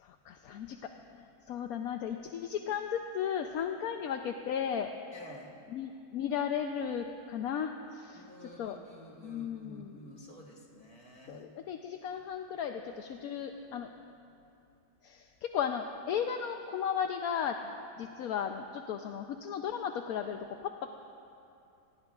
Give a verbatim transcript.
そっか、さんじかん。そうだな。じゃあいちじかんずつさんかいに分けて、ええ。み、見られるかな。うん、ちょっと、ううん、うん、ん。うん、そうですね。そうで、でいちじかんはんくらいでちょっと集中、あの、結構あの、映画の小回りが、実はあの、ちょっとその、普通のドラマと比べると、こう、パッパ